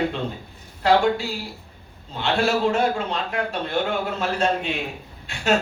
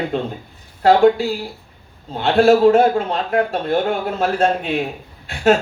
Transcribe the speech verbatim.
ఉంటుంది. కాబట్టి మాటలో కూడా ఇప్పుడు మాట్లాడతాం, ఎవరో ఒకరు మళ్ళీ దానికి